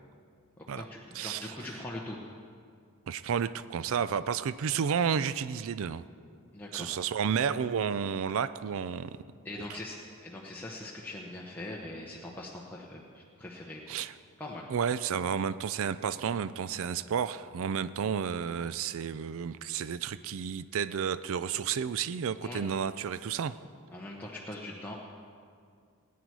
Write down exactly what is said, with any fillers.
Voilà. Donc du donc du coup, tu prends le tout? Je prends le tout comme ça, enfin, parce que plus souvent, j'utilise les deux, hein. Que ce D'accord. soit soit en mer ou en lac ou en... Et donc c'est et donc c'est ça, c'est ce que tu aimes bien faire et c'est ton passe-temps préféré, préféré, quoi. Pas mal. Ouais, ça va. En même temps, c'est un passe-temps, en même temps, c'est un sport. En même temps, euh, c'est euh, c'est des trucs qui t'aident à te ressourcer aussi, à côté de la Ouais. nature et tout ça. En même temps, tu passes du temps.